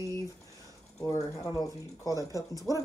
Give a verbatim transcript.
or I don't know if you call that Pepins, whatever.